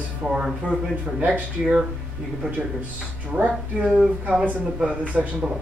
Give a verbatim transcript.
For improvement for next year, you can put your constructive comments in the, the section below.